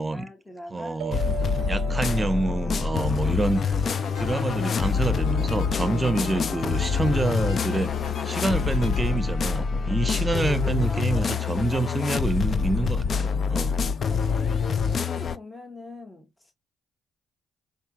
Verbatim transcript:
어, 어, 약한 영웅 어, 뭐 이런 드라마들이 방사가 되면서 점점 이제 그 시청자들의 시간을 뺏는 게임이잖아요. 이 시간을 뺏는 게임에서 점점 승리하고 있는, 있는 것 같아요. 어. 어떻게 보면은